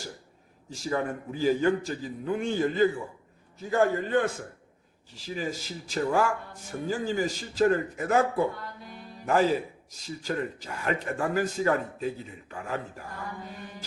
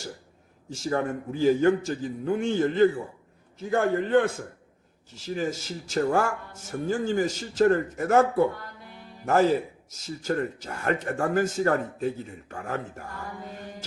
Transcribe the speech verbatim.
이 시간은 우리의 영적인 눈이 열리고 귀가 열려서 귀신의 실체와 성령님의 실체를 깨닫고 나의 실체를 잘 깨닫는 시간이 되기를 바랍니다.